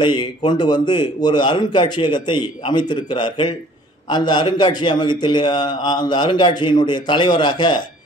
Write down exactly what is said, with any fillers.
கொண்டு வந்து ஒரு அருங்காட்சியகத்தை அமைத்திருக்கிறார்கள். அந்த அருங்காட்சியகத்தில் அந்த அருங்காட்சியினுடைய தலைவராக